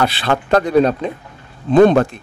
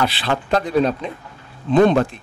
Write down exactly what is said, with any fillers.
আর সাতটা দেবেন আপনি মোমবাতি।